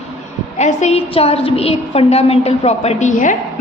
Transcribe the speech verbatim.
ऐसे ही चार्ज भी एक फंडामेंटल प्रॉपर्टी है